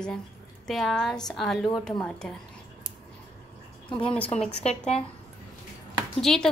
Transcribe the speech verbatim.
प्याज, आलू और टमाटर। अभी हम इसको मिक्स करते हैं जी। तो